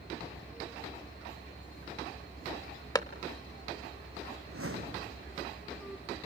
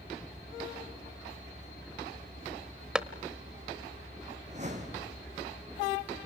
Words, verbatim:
(no speech)